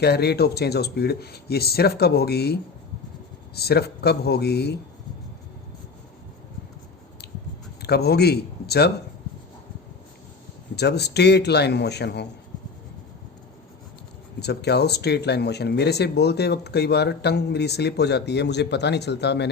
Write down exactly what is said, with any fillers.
क्या है, rate of change of speed. ये सिर्फ कब होगी, सिर्फ कब होगी, कब होगी, जब जब स्ट्रेट लाइन मोशन हो, जब क्या हो, स्ट्रेट लाइन मोशन। मेरे से बोलते वक्त कई बार टंग मेरी स्लिप हो जाती है, मुझे पता नहीं चलता मैंने